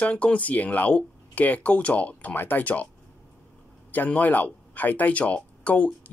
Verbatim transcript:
雙工字形樓嘅高座同埋低座，人內樓係低座高。